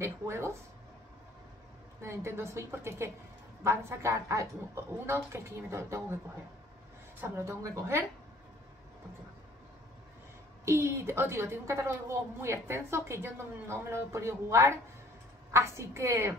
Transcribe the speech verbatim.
de juegos de Nintendo Switch, porque es que van a sacar a uno que es que yo me lo tengo que coger. O sea, me lo tengo que coger. Y os digo, tiene un catálogo de juegos muy extenso que yo no, no me lo he podido jugar. Así que